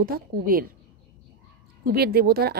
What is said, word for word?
দেবতা কুবের কুবের দেবতার